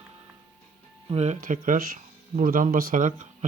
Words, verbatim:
Ve tekrar buradan basarak